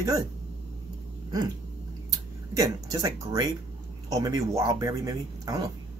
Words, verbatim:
Good. Mm. Again, just like grape or maybe wild berry, maybe. I don't know.